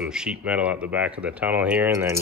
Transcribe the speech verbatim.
some sheet metal at the back of the tunnel here, and then